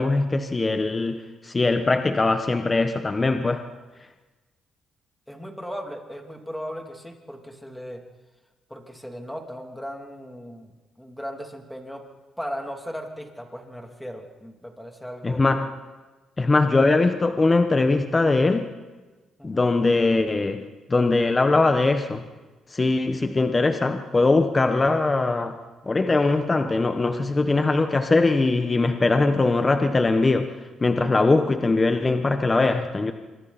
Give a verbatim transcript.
es que si él, si él practicaba siempre eso también, pues. Es muy probable, es muy probable que sí, porque se le, porque se le nota un gran, un gran desempeño para no ser artista, pues me refiero. Me parece Es algo. más, es más, yo había visto una entrevista de él Ujú. donde, donde él hablaba de eso. Si, si te interesa, puedo buscarla ahorita en un instante. No, no sé si tú tienes algo que hacer y, y me esperas dentro de un rato y te la envío. Mientras la busco y te envío el link para que la veas. Está en YouTube.